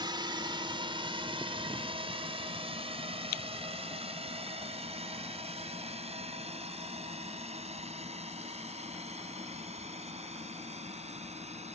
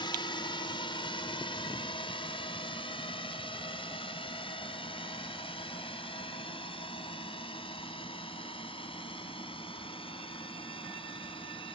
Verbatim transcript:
(no speech)